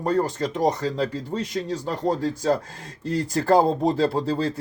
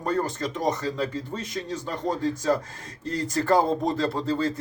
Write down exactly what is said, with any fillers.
Майорське трохи на підвищенні знаходиться, і цікаво буде подивитися.